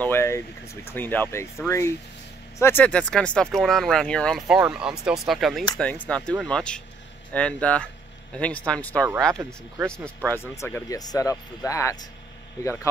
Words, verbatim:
away because we cleaned out bay three. So that's it. That's the kind of stuff going on around here on the farm. I'm still stuck on these things, not doing much. And uh, I think it's time to start wrapping some Christmas presents. I got to get set up for that. We got a couple